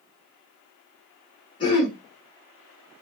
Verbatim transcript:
(no speech)